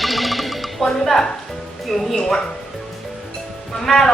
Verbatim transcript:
คนที่แบบหิวหิวอ่ะมาม่า